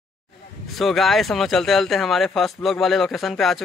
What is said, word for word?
so guys हम लोग चलते चलते हमारे फर्स्ट ब्लॉग वाले लोकेशन पे आ चुके